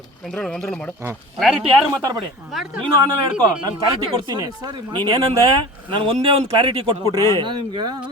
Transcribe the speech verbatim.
ಒಂದ್ರಲ್ಲಿ ಮಾಡು ಕ್ಲಾರಿಟಿ ಯಾರು ಮಾತಾಡಬೇಡಿ ನೀನು ಆಮೇಲೆ ಹೇಳ್ಕೊ ನಾನು ಕ್ಲಾರಿಟಿ ಕೊಡ್ತೀನಿ ನೀನ್ ಏನಂದೆ ನಾನು ಒಂದೇ ಒಂದು ಕ್ಲಾರಿಟಿ ಕೊಟ್ಬಿಡ್ರಿ